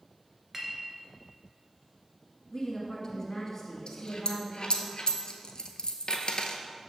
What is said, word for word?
Leaving a part to His Majesty is to allow that